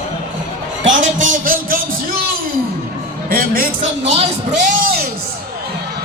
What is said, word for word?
Kadapa welcomes you. Hey, make some noise, bros.